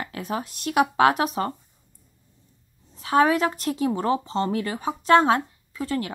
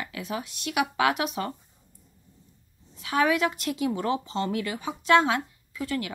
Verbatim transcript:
에서 씨가 빠져서 사회적 책임으로 범위를 확장한 표준이라고